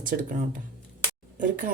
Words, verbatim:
വെച്ചെടുക്കണം കേട്ടോ. ഒരു